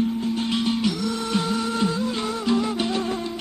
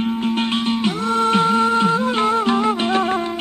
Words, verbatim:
(no speech)